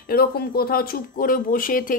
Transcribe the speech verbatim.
এরকম কোথাও চুপ করে বসে থেকে